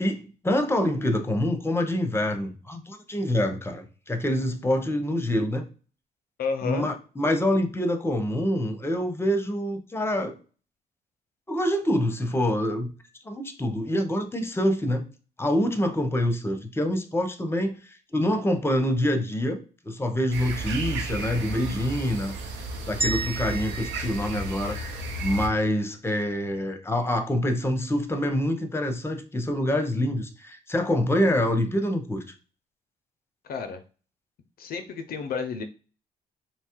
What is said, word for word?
E tanto a Olimpíada comum como a de inverno. Adoro a de inverno, cara. Que é aqueles esportes no gelo, né? Aham. Ma- Mas a Olimpíada comum, eu vejo, cara, eu gosto de tudo, se for, praticamente tudo. E agora tem surf, né? A última acompanhei o surf, que é um esporte também que eu não acompanho no dia a dia, eu só vejo notícia, né, do Medina, daquele outro carinha que eu esqueci o nome agora. Mas é, a, a competição de surf também é muito interessante, porque são lugares lindos. Você acompanha a Olimpíada ou não curte? Cara, sempre que tem um brasileiro.